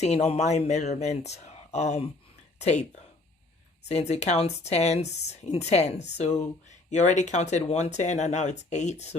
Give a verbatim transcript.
seen on my measurement um, tape, since it counts tens in ten. So you already counted one ten and now it's eight. So